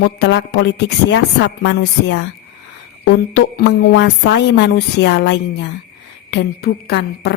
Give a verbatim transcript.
mutlak politik siasat manusia untuk menguasai manusia lainnya dan bukan per